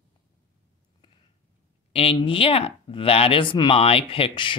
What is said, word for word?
And yeah, that is my picture.